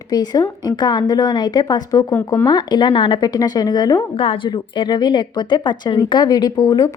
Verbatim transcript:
పీసు, ఇంకా అందులోనైతే పసుపు కుంకుమ, ఇలా నానబెట్టిన శనగలు, గాజులు ఎర్రవి లేకపోతే పచ్చవి, ఇంకా విడి పువ్వులు